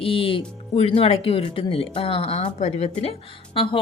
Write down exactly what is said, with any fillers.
ഈ ഉഴുന്ന് വടക്കി ഉരുട്ടുന്നില്ലേ ആ പരുവത്തിൽ ആ